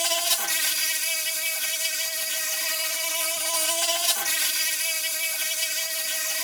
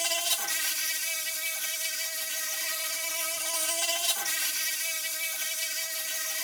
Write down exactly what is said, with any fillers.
(no speech)